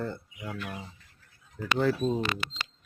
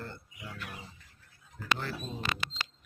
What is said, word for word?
ఏమన్నా ఎటువైపు